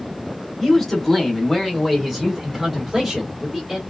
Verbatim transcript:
He was to blame in wearing away his youth in contemplation with the end.